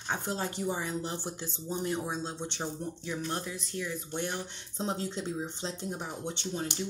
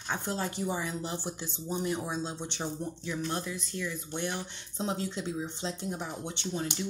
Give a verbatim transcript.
I feel like you are in love with this woman or in love with your your mothers here as well. Some of you could be reflecting about what you want to do